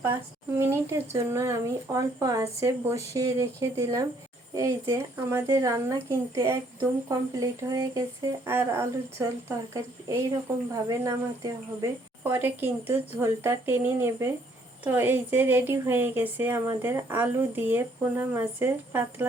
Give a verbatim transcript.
পাঁচ মিনিটের জন্য আমি অল্প আঁচে বসিয়ে রেখে দিলাম। এই যে আমাদের রান্না কিন্তু একদম কমপ্লিট হয়ে গেছে। আর আলুর ঝোল তরকারি এইরকমভাবে নামাতে হবে, পরে কিন্তু ঝোলটা টেনে নেবে। তো এই যে রেডি হয়ে গেছে আমাদের আলু দিয়ে পোনা মাছের পাতলা